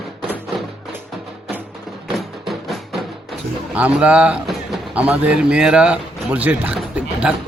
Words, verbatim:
আমরা আমাদের মেয়েরা বলছে ঢাক ঢাক